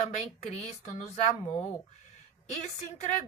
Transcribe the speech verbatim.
também Cristo nos amou e se entregou